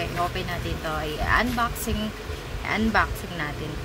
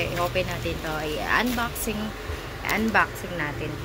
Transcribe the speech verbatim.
I-open natin to. I-unboxing, unboxing natin.